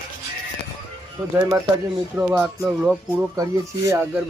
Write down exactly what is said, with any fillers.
તો જય માતાજી મિત્રો, હવે આટલો વ્લોગ પૂરો કરીએ છીએ. આગળ